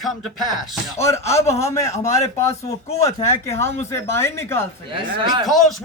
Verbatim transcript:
come to pass. और अब हमें हमारे पास वो कुव्वत है कि हम उसे बाहर निकाल सकें. Because